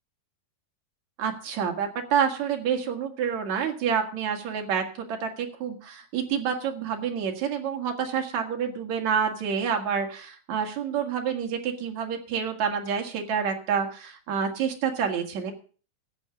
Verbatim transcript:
আচ্ছা, ব্যাপারটা আসলে বেশ অনুপ্রেরণার যে আপনি আসলে ব্যর্থতাটাকে খুব ইতিবাচকভাবে নিয়েছেন এবং হতাশার সাগরে ডুবে না যেয়ে আবার আ সুন্দরভাবে নিজেকে কিভাবে ফেরত আনা যায় সেটার একটা আ চেষ্টা চালিয়েছেন।